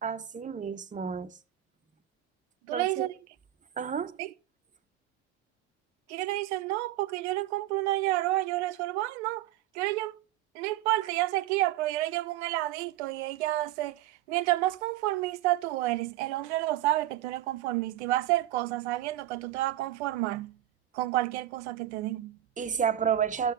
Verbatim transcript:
Así mismo es. ¿Tú le dices Entonces, de qué? ajá, sí. Que yo le dice, no, porque yo le compro una yaroa, yo resuelvo, ay, no, yo le llevo, no importa, ella se quilla, pero yo le llevo un heladito y ella hace, mientras más conformista tú eres, el hombre lo sabe que tú eres conformista y va a hacer cosas sabiendo que tú te vas a conformar con cualquier cosa que te den. Y se aprovecha